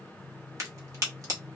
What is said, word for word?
(no speech)